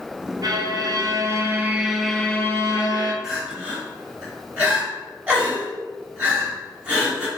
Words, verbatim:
(no speech)